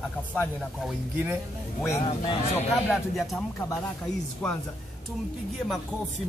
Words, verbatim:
akafanye na kwa wengine wengi. So kabla hatujatamka baraka hizi, kwanza tumpigie makofi